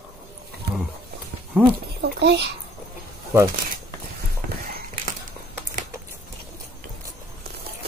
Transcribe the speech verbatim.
Ừ. Ok. Vâng.